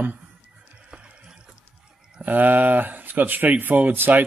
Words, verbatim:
Uh, it's got straightforward sights.